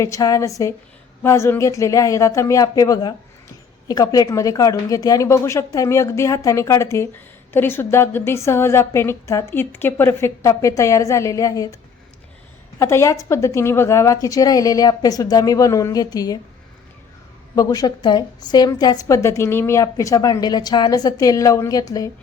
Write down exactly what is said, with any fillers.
छान असे भाजून घेतलेले आहेत। आता मी आप्पे बघा एका प्लेटमध्ये काढून घेते आणि बघू शकता मी अगदी हाताने काढते तरीसुद्धा अगदी सहज आप्पे निघतात, इतके परफेक्ट आप्पे तयार झालेले आहेत। आता याच पद्धतीने बघा बाकीचे राहिलेले आप्पेसुद्धा मी बनवून घेते। बघू शकताय सेम त्याच पद्धतीने मी आप्पेच्या भांड्याला छान असं तेल लावून घेतलंय।